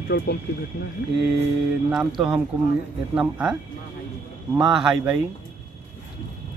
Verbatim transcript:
Petrol pump की घटना है। ये नाम तो हमको इतना माँ हाई भाई